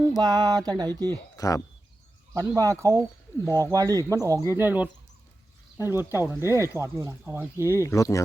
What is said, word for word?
ว่าจังไหนจีครับฝันว่าเขาบอกว่าเลขมันออกอยู่ในรถในรถเจ้านั่นเด้จอดอยู่น่ะเอาไว้จีรถยัง